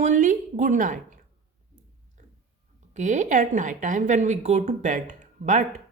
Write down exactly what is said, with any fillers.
only good night. Okay, at night time when we go to bed. But